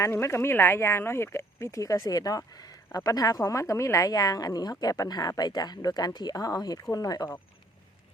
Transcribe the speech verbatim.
อันนี้มันก็มีหลายอย่างเนาะเฮ็ดวิธีเกษตรเนาะปัญหาของมันก็มีหลายอย่างอันนี้เขาแก้ปัญหาไปจ้ะโดยการที่เอาเอาเห็ดโคนหน่อยออก